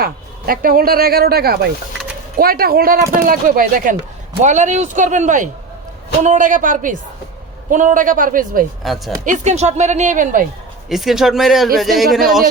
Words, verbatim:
একটা হোল্ডার এগারো টাকা ভাই। কয়টা হোল্ডার আপনার লাগবে ভাই? দেখেন ব্রয়লার ইউজ করবেন ভাই, পনেরো টাকা পার পিস, পনেরো টাকা পার পিস ভাই। আচ্ছা, স্ক্রিনশট মেরে নিয়ে নেবেন ভাই, স্ক্রিনশট মেরে আসবে যে এখানে